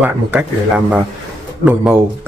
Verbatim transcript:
bạn một cách để làm đổi màu